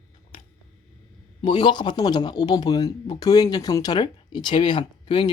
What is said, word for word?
뭐 이거 아까 봤던 거잖아. 오 번 보면 뭐 교행적 경찰을 제외한 교행적